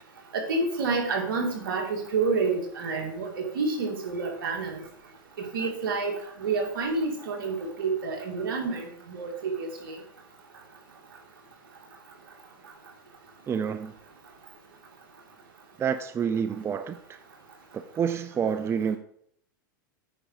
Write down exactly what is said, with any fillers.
Uh, things like advanced battery storage and more efficient solar panels. It feels like we are finally starting to take the environment more seriously. You know, that's really important. The push for renewable